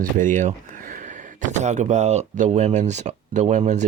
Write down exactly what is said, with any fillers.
video to talk about the women's the women's